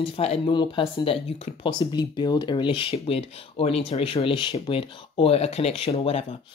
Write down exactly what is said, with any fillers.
identify a normal person that you could possibly build a relationship with, or an interracial relationship with, or a connection or whatever.